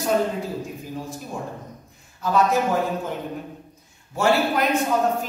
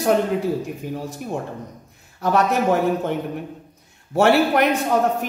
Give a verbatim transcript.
Solubility होती है phenols की वाटर में। अब आते हैं बॉइलिंग पॉइंट में। Boiling points of the